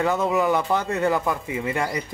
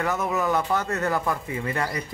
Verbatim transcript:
Le ha doblado la pata y se la ha partido. Mira, este